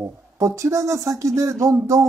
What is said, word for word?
こちらが先でどんどん